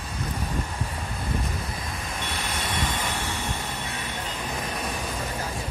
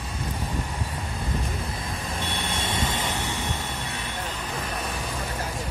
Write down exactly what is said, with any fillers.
(no speech)